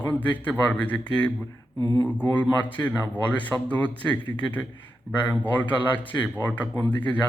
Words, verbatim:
তখন দেখতে পারবে যে কে গোল মারছে না বলের শব্দ হচ্ছে, ক্রিকেটে বলটা লাগছে, বলটা কোন দিকে যাচ্ছে।